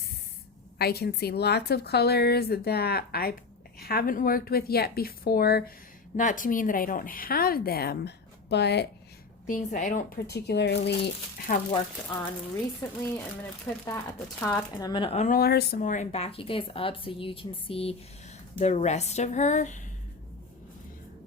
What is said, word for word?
I can see lots of colors that I haven't worked with yet before. Not to mean that I don't have them, but things that I don't particularly have worked on recently. I'm going to put that at the top, and I'm going to unroll her some more and back you guys up so you can see the rest of her.